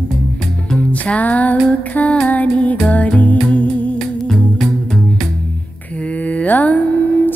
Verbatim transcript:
자욱한 이 거리 그